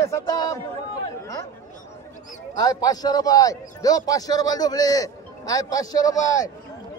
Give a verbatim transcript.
आहे पाचशे रुपये देऊ पाचशे रुपये डुबळे आहे पाचशे रुपये